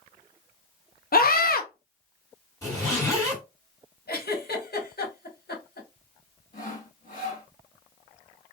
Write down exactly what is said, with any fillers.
(no speech)